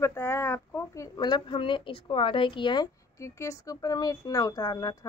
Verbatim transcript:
बताया आपको कि मतलब हमने इसको आधा ही किया है क्योंकि इसके ऊपर हमें इतना उतारना था।